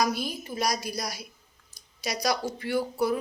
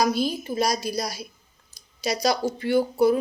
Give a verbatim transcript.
आम्ही तुला दिलं आहे त्याचा उपयोग करून